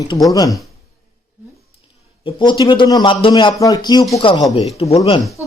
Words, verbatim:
একটু বলবেন এই প্রতিবেদনের মাধ্যমে আপনার কি উপকার হবে একটু বলবেন?